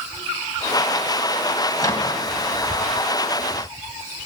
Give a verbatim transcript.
(no speech)